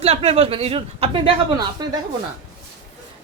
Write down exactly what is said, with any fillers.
আপনি বসবেন, আপনি দেখাবো না, আপনি দেখাবো না।